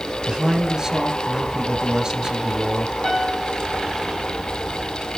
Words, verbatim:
To find the soft root of the blessings of the Lord,